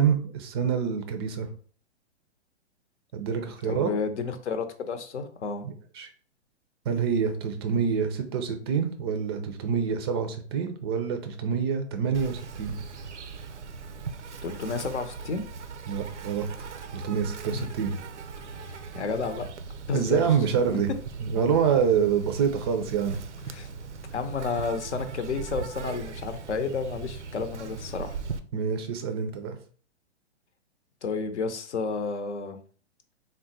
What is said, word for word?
السنة الكبيسة؟ أديلك طب اختيارات. اديني اختيارات كده يا اسطى. اه ماشي. هل هي تلتمية ستة وستين ولا تلتمية سبعة وستين ولا تلتمية تمانية وستين؟ تلتمية سبعة وستين. لا غلط، تلتمية ستة وستين. يا جدع بقى. بس ازاي يا عم ماشي. مش عارف دي؟ معلومة بسيطة خالص يعني. يا عم انا السنة الكبيسة والسنة اللي مش عارفة ايه ده ماليش في الكلام انا ده الصراحة. ماشي اسأل انت بقى. طيب يا اسطى،